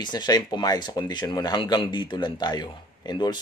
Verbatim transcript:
na siya yung pumayag sa kondisyon mo na hanggang dito lang tayo. And also,